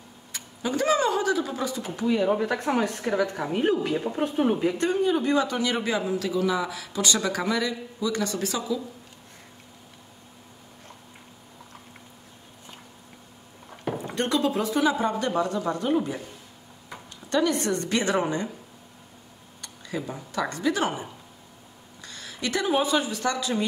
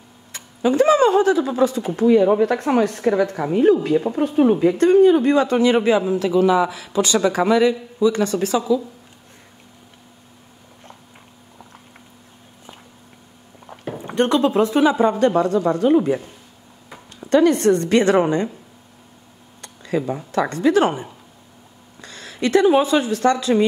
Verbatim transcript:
No gdy mam ochotę, to po prostu kupuję, robię. Tak samo jest z krewetkami. Lubię, po prostu lubię. Gdybym nie lubiła, to nie robiłabym tego na potrzebę kamery. Łyknę sobie soku. Tylko po prostu naprawdę bardzo, bardzo lubię. Ten jest z Biedrony. Chyba, tak, z Biedrony. I ten łosoś wystarczy mi